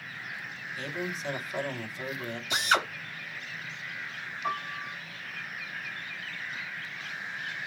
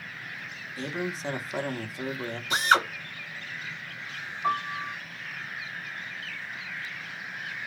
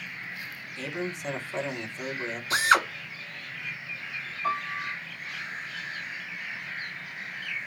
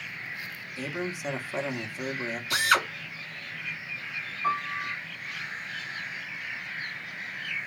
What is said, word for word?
Abram set a foot on the third whip.